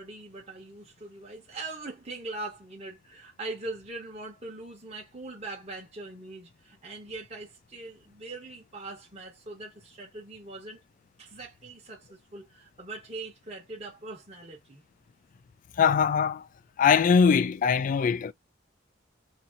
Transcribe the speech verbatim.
but I used to revise everything last minute. I just didn't want to lose my cool backbencher image, and yet I still barely passed maths, so that strategy wasn't exactly successful, but hey, it created a personality. Ha ha ha. I knew it. I knew it.